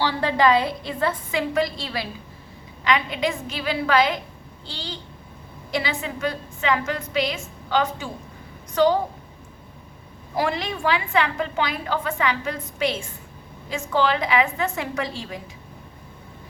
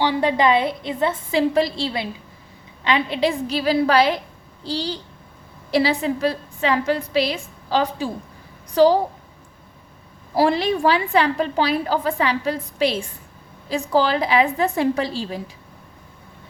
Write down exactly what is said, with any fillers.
on the die is a simple event and it is given by E in a simple sample space of two. So only one sample point of a sample space is called as the simple event.